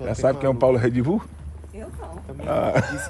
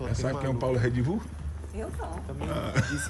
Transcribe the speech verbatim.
Já sabe quem é o Paulo Redivu? Eu não. Ah.